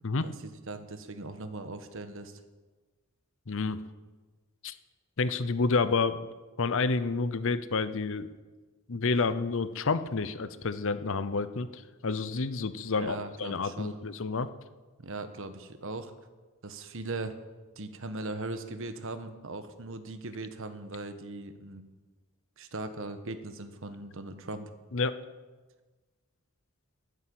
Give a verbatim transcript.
Mhm. dass sie sich dann deswegen auch nochmal aufstellen lässt. Mhm. Denkst du, die wurde aber von einigen nur gewählt, weil die Wähler nur Trump nicht als Präsidenten haben wollten? Also sie sozusagen auch Ja, so eine glaube ich Art schon. Notlösung war? Ja, glaube ich auch, dass viele, die Kamala Harris gewählt haben, auch nur die gewählt haben, weil die ein starker Gegner sind von Donald Trump. Ja.